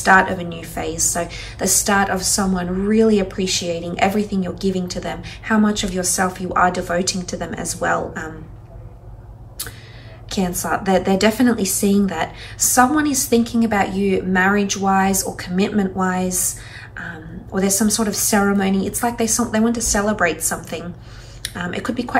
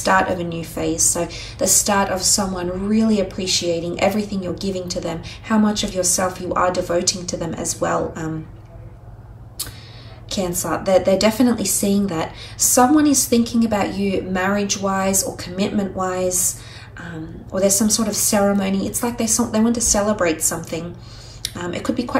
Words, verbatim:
start of a new phase. So the start of someone really appreciating everything you're giving to them, how much of yourself you are devoting to them as well. Um, Cancer, they're, they're definitely seeing that. Someone is thinking about you marriage-wise or commitment-wise, um, or there's some sort of ceremony. It's like they, they want to celebrate something. Um, it could be quite